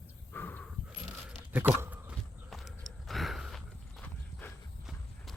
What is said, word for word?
됐고.